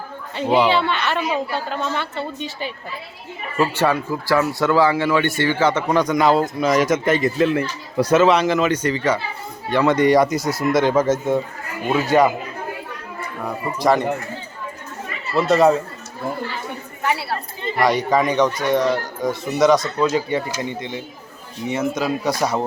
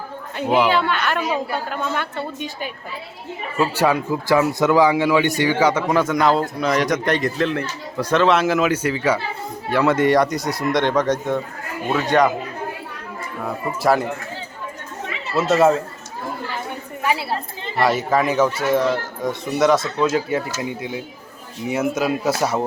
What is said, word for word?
आणि हे आम्हा आरंभ उपक्रमामागचं उद्दिष्ट आहे खरं. खूप छान खूप छान. सर्व अंगणवाडी सेविका, आता कोणाचं नाव याच्यात काही घेतलेलं नाही, पण सर्व अंगणवाडी सेविका यामध्ये अतिशय सुंदर आहे. बघा इथं ऊर्जा खूप छान आहे. कोणतं गाव आहे? हा, हे काणेगावचं सुंदर असं प्रोजेक्ट या ठिकाणी केलं. नियंत्रण कसं हवं